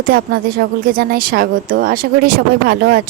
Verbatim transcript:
আপনাদের সকলকে জানাই স্বাগত। আশা করি সবাই ভালো আছো।